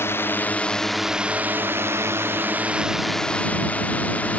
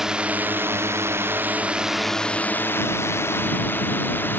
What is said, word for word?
(no speech)